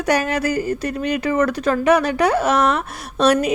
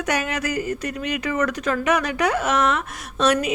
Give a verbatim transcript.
തേങ്ങ തിരുമ്മിയിട്ട് കൊടുത്തിട്ടുണ്ട്. എന്നിട്ട്